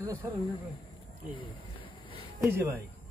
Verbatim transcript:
এই যে ভাই